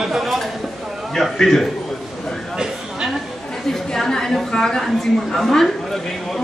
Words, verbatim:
Ja, bitte. Hätte ich gerne eine Frage an Simon Ammann.